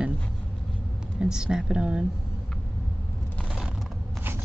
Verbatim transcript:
and snap it on.